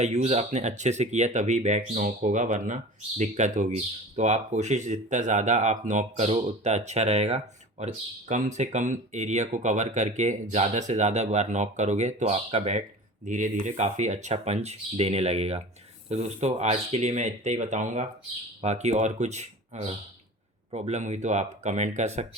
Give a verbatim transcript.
Use आपने अच्छे से किया तभी बैक नॉक होगा, वरना दिक्कत होगी। तो आप कोशिश जितना ज़्यादा आप नॉक करो उतना अच्छा रहेगा, और कम से कम एरिया को कवर करके ज़्यादा से ज़्यादा बार नॉक करोगे तो आपका बैट धीरे धीरे काफ़ी अच्छा पंच देने लगेगा। तो दोस्तों आज के लिए मैं इतना ही बताऊंगा, बाकी और कुछ प्रॉब्लम हुई तो आप कमेंट कर सकते